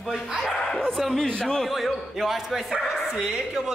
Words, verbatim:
Foi... Ai, nossa, ela mijou. Eu, eu acho que vai ser você que eu vou